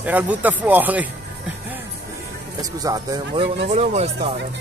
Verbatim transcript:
era il buttafuori. Eh, scusate, non volevo, non volevo molestare.